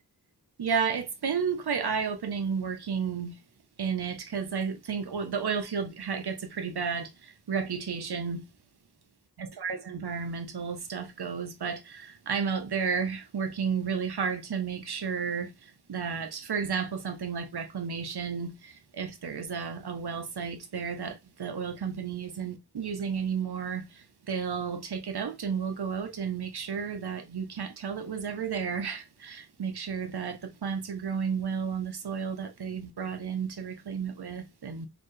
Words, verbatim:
Yeah, it's been quite eye-opening working in it because I think o- the oil field ha- gets a pretty bad reputation as far as environmental stuff goes, but I'm out there working really hard to make sure that, for example, something like reclamation, if there's a, a well site there that the oil company isn't using anymore, they'll take it out and we'll go out and make sure that you can't tell it was ever there. Make sure that the plants are growing well on the soil that they brought in to reclaim it with, and